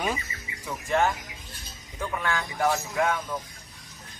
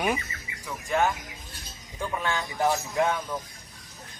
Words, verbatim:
Jogja itu pernah ditawar juga untuk